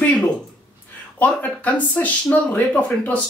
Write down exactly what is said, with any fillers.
pre-loan or at concessional rate of interest